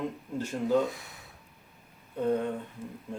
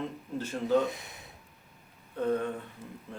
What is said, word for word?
Dışında e,